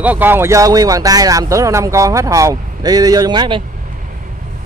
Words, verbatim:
Có con mà dơ nguyên bàn tay làm tưởng đâu năm con hết hồn. Đi đi vô trong mát đi.